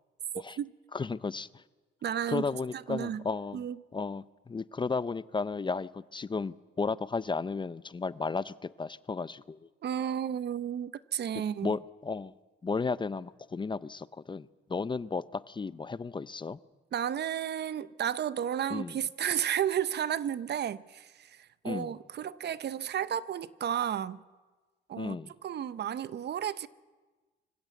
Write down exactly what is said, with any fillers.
어 그런 거지. 나랑 그러다 보니까 비슷하구나. 어 응. 어 이제 그러다 보니까는 야 이거 지금 뭐라도 하지 않으면 정말 말라 죽겠다 싶어 가지고 음, 그치. 뭘 어 뭘 해야 되나 막 고민하고 있었거든. 너는 뭐 딱히 뭐 해본 거 있어? 나는, 나도 너랑 음. 비슷한 삶을 살았는데, 어, 음. 그렇게 계속 살다 보니까, 어, 음. 조금 많이 우울해지,